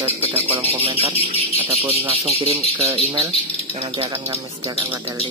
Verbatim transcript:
pada kolom komentar ataupun langsung kirim ke email yang nanti akan kami sediakan pada link.